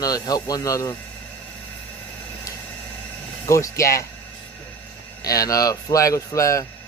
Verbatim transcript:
another, help one another. Go Sky. And uh, flag was fly.